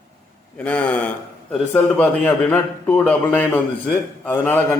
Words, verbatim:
ஏன்னா ரிசல்ட் பார்த்தீங்க அப்படின்னா டூ டபுள் நைன் வந்துச்சு. அதனால